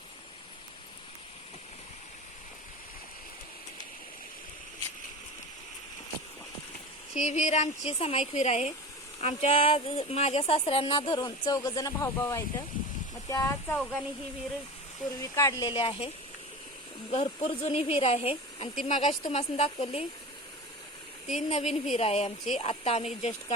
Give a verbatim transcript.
ही विहीर आमची सामायिक विहीर आहे. आमच्या माझ्या सासऱ्यांना धरून चौघ जण भाऊ भाऊ आहेत. मग त्या चौघांनी ही विहीर पूर्वी काढलेली आहे. भरपूर जुनी विहीर आहे आणि ती मगाशी तुम्हाला दाखवली ती नवीन विहीर आहे आमची. आता आम्ही जस्ट